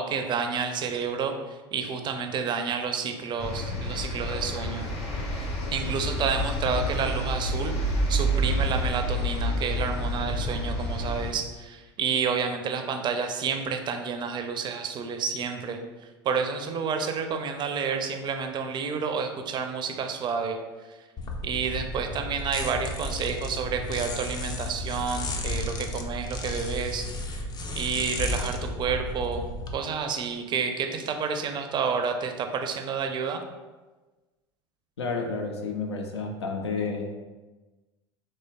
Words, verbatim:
que daña el cerebro y justamente daña los ciclos, los ciclos de sueño. Incluso está demostrado que la luz azul suprime la melatonina, que es la hormona del sueño, como sabes. Y obviamente las pantallas siempre están llenas de luces azules, siempre. Por eso en su lugar se recomienda leer simplemente un libro o escuchar música suave. Y después también hay varios consejos sobre cuidar tu alimentación, eh, lo que comes, lo que bebes y relajar tu cuerpo, cosas así. ¿Qué, qué te está pareciendo hasta ahora? ¿Te está pareciendo de ayuda? Claro, claro, sí, me parece bastante